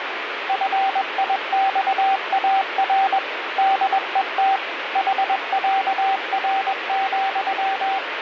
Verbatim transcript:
(no speech)